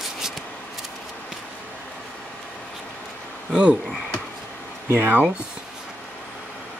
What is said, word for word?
Oh, Meowth.